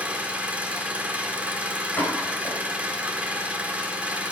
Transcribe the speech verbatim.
(no speech)